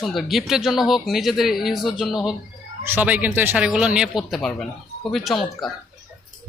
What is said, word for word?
সুন্দর, গিফটের জন্য হোক নিজেদের ইউজের জন্য হোক সবাই কিন্তু এই শাড়িগুলো নিয়ে পরতে পারবেন, খুবই চমৎকার।